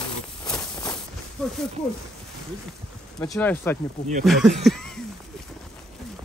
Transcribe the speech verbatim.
Стой, стой, стой. Начинаешь ссать мне пух. Нет, нет.